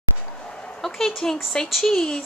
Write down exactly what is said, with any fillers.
Okay, Tinks, say cheese.